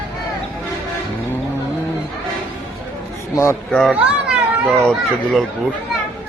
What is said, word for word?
Smart card দেওয়া হচ্ছে দুলালপুর।